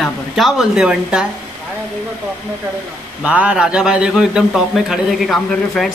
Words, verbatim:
यहाँ पर क्या बोलते बनता है भाई, देखो टॉप में खड़े ना भाई, राजा भाई देखो एकदम टॉप में खड़े रह के काम कर रहे फ्रेंड्स।